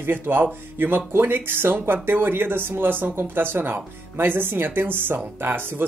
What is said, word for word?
virtual e uma conexão com a teoria da simulação computacional. Mas assim, atenção, tá? Se você